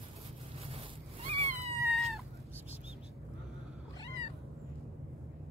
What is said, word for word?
(no speech)